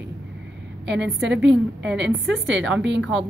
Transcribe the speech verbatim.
and instead of being and insisted on being called